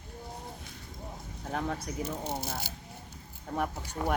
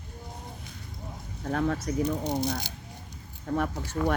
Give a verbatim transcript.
Salamat sa Ginoo nga sa mga pagsuway.